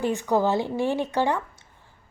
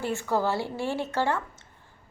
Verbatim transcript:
తీసుకోవాలి. నేను ఇక్కడ